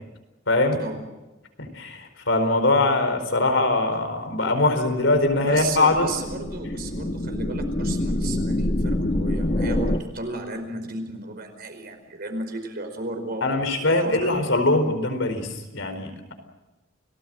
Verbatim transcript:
فاهم؟ فالموضوع الصراحة بقى محزن دلوقتي إن هي بس بس صعدت. برضو بس برضو خلي بالك ارسنال السنه دي فرقه قويه، وهي برضو تطلع ريال مدريد من ربع النهائي، يعني ريال مدريد اللي يعتبر أنا بابا. مش فاهم إيه اللي حصل لهم قدام باريس يعني.